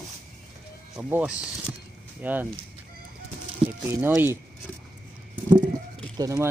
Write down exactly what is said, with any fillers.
Ubos. Yan. May Pinoy. Ito naman